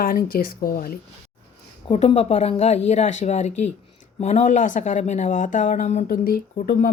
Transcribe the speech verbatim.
Planning చేసుకోవాలి. కుటుంబ పరంగా ఈ రాశి వారికి మనోల్లాసకరమైన వాతావరణం ఉంటుంది. కుటుంబం